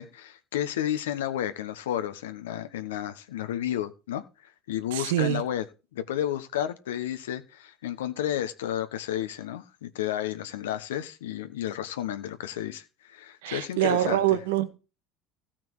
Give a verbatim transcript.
qué se dice en la web, en los foros, en, la, en, las, en los reviews, ¿no? Y busca en la Sí, web. Después de buscar, te dice, encontré esto de lo que se dice, ¿no? Y te da ahí los enlaces y, y el resumen de lo que se dice. O sea, es le ahorra a interesante. uno.